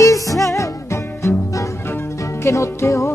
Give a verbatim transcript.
Dice que no te